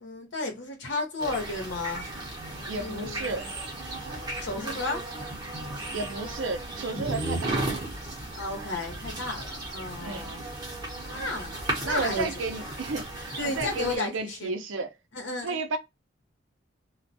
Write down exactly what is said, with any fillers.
嗯，但也不是插座对吗？也不是。手势盒？也不是，手势盒太大了。啊 ，OK， 太大了。嗯。啊，那我再给你，对，再给我点提示。嗯嗯。它一般。